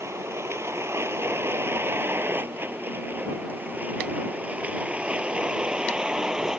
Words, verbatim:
(no speech)